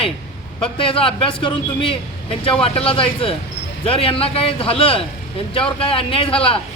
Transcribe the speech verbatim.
फक्त याचा अभ्यास करून तुम्ही त्यांच्या वाटेला जायचं. जर यांना काही झालं, यांच्यावर काय अन्याय झाला